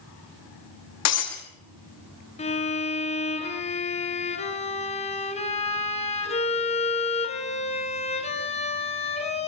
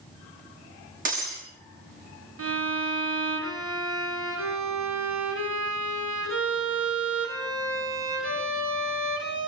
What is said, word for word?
(no speech)